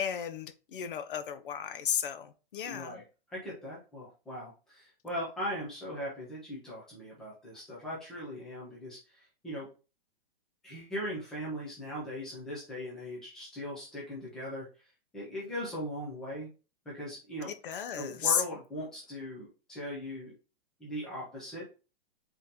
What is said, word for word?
and, you know, otherwise. So, yeah. Right. I get that. Well, wow. Well, I am so happy that you talked to me about this stuff. I truly am because, you know, hearing families nowadays in this day and age still sticking together, it, it goes a long way because, you know, It the does. world wants to tell you the opposite.